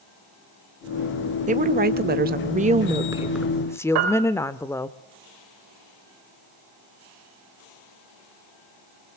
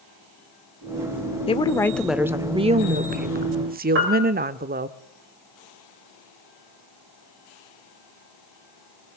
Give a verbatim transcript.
They were to write the letters on real notepaper, seal them in an envelope,